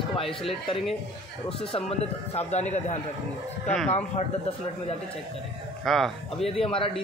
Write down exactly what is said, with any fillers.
उसको आइसोलेट करेंगे और उससे संबंधित सावधानी का ध्यान रखेंगे। उसका काम हर दस दस मिनट में जाके चेक करेंगे। हाँ, अब यदि हमारा